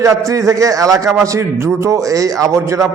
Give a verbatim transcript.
যাত্রী থেকে এলাকাবাসীর দ্রুত এই আবর্জনা